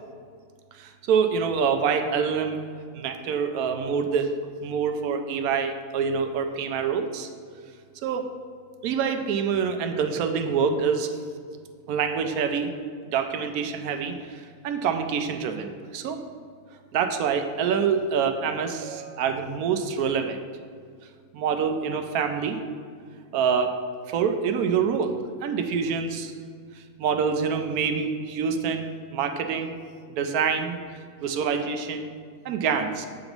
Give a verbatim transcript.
So you know uh, why L L M matter uh, more than more for E Y or you know or P M I roles. So E Y, P M O, you know, and consulting work is language heavy, documentation heavy, and communication driven. So that's why L L Ms are the most relevant model, you know, family uh, for you know your role. And diffusions models, you know, may be used in marketing, design, visualization, and GANs.